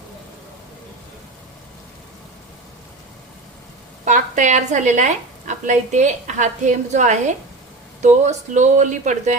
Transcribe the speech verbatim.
पाक तयार झालेला आहे आपला. इथे हा थेंब जो आहे तो स्लोली पडतोय